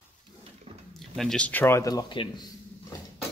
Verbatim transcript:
Then just try the lock in.